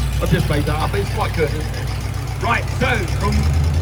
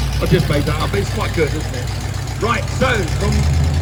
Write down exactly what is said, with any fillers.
I've just made that up, it's quite good. Right, so from